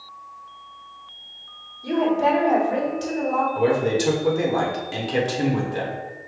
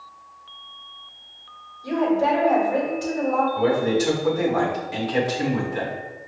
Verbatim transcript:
You had better have ridden to the walk. However, they took what they liked and kept him with them.